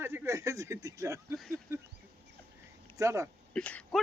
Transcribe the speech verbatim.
माझी गरज आहे तिला चला